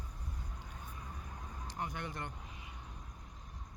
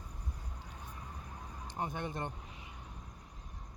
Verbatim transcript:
आओ साइकिल चलाओ।